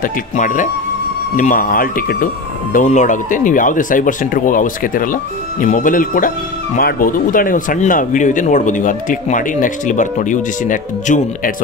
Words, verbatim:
Click ಮಾಡಿದ್ರೆ ನಿಮ್ಮ ಹಾಲ್ ticket download ಆಗುತ್ತೆ. ನೀವು ಯಾವುದೇ ಸೈಬರ್ ಸೆಂಟ್ರಿಗೆ ಹೋಗೋ ಅವಶ್ಯಕತೆ ಇರಲ್ಲ, ನಿಮ್ಮ ಮೊಬೈಲಲ್ಲಿ ಕೂಡ ಮಾಡ್ಬೋದು. ಉದಾಹರಣೆಗೆ ಒಂದು ಸಣ್ಣ ವೀಡಿಯೋ ಇದೆ ನೋಡ್ಬೋದು ನೀವು. ಅದು ಕ್ಲಿಕ್ ಮಾಡಿ ನೆಕ್ಸ್ಟ್ ಇಲ್ಲಿ ಬರ್ತು ನೋಡಿ, U G C net June ಎರಡು